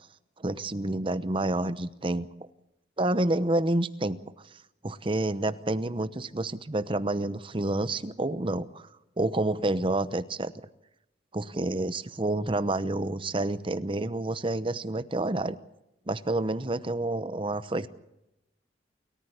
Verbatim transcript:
flexibilidade maior de tempo. Na verdade, não é nem de tempo, porque depende muito se você estiver trabalhando freelance ou não, ou como P J, etcétera. Porque se for um trabalho C L T mesmo, você ainda assim vai ter horário, mas pelo menos vai ter um- uma, flex-